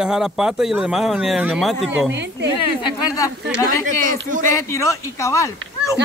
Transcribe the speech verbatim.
Dejar la pata y lo demás van a venir en el neumático. ¿Se acuerda? La vez que usted se tiró y cabal.